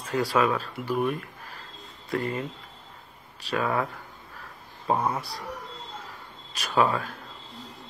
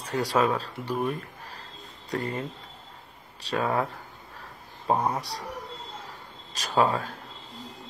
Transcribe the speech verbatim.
থেকে ছয়বার, দুই তিন চার পাঁচ ছয়।